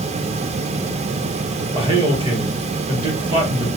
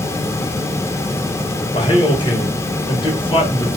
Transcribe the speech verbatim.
a hail came and Dick flattened it